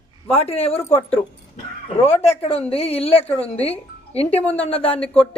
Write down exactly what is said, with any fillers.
వాటిని ఎవరు కొట్టరు. రోడ్డు ఎక్కడుంది, ఇల్లు ఎక్కడుంది, ఇంటి ముందున్న దాన్ని కొట్టి